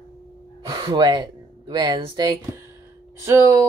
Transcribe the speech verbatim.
Wednesday. So